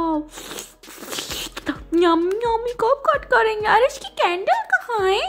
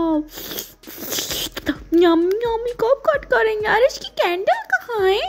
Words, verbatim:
यम यम को कट करेंगे यार, इसकी कैंडल कहाँ है?